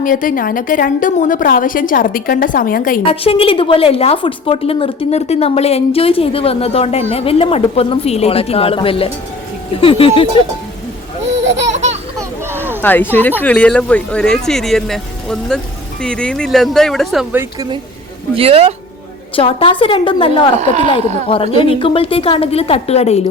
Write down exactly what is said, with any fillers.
സമയത്ത് ഞാനൊക്കെ രണ്ട് മൂന്ന് പ്രാവശ്യം ഛർദ്ദിക്കേണ്ട സമയം കഴിഞ്ഞു. പക്ഷെങ്കിൽ ഇതുപോലെ എല്ലാ ഫുഡ് സ്പോട്ടിലും നിർത്തി നിർത്തി നമ്മൾ എൻജോയ് ചെയ്ത് വന്നതുകൊണ്ട് തന്നെ വലിയ മടുപ്പൊന്നും ഫീൽ ചെയ്തിട്ടില്ല. ഐശ്വര്യ കിളിയെല്ലാം പോയി, ഒരേ ചിരി തന്നെ, ഒന്നും തിരിയുന്നില്ല. എന്താ ഇവിടെ സംഭവിക്കുന്നത്? ചോട്ടാസ് രണ്ടും നല്ല ഉറക്കത്തിലായിരുന്നു. ഉറങ്ങി എണീക്കുമ്പോഴത്തേക്കാണെങ്കിൽ തട്ടുകടയിലും.